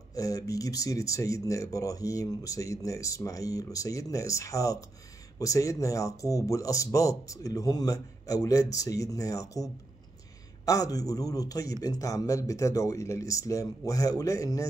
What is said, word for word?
بيجيب سيرة سيدنا إبراهيم وسيدنا إسماعيل وسيدنا إسحاق وسيدنا يعقوب والأسباط اللي هم أولاد سيدنا يعقوب. قعدوا يقولوا له طيب أنت عمال بتدعو إلى الإسلام وهؤلاء الناس